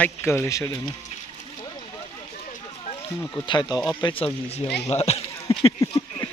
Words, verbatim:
太割了似的呢。嗯，我太多，我被走一下了。